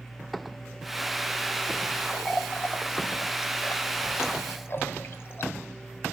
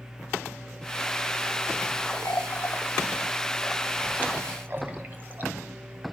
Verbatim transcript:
(no speech)